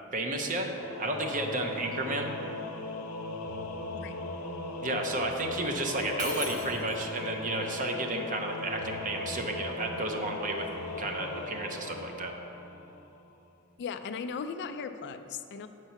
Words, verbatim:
famous yet. I don't think he had done Anchorman. Right. Yeah, so I think he was just like a nobody pretty much, and then, you know, he started getting kind of acting. I'm assuming, you know, that goes a long way with kind of appearance and stuff like that. Yeah, and I know he got hair plugs. I know